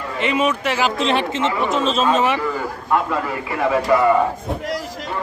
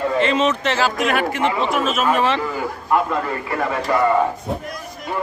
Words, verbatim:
এই মুহূর্তে গাবতলী হাট কিন্তু প্রচন্ড জমজমাট। আপনাদের কেনা বেচা